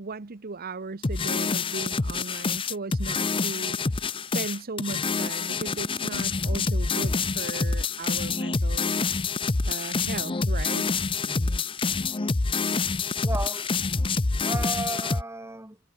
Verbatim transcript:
one to two hours a day of being online so as not to spend so much time because it's not also good for our mental uh, health, right? Well, uh,